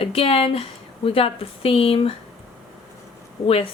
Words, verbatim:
again, we got the theme with